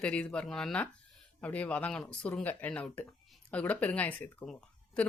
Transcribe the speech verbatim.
தெரியுது பாருங்கள். நல்லா அப்படியே வதங்கணும் சுருங்க எண்ணெய் விட்டு. அது கூட பெருங்காயம் சேர்த்துக்கோங்க.